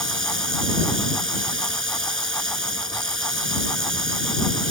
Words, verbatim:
(no speech)